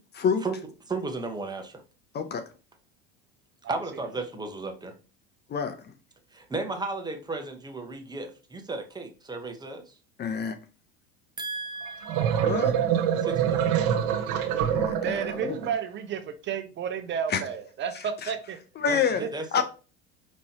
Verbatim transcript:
Fruit? Fruit, fruit was the number one answer. Okay. I would have thought vegetables was up there. Right. Name a holiday present you would re-gift. You said a cake, survey says. Mm. Man, if anybody re-gift a cake, boy, they down bad. That's something. Man, that's, I,